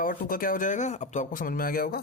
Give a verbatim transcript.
और टू का क्या हो जाएगा, अब तो आपको समझ में आ गया होगा।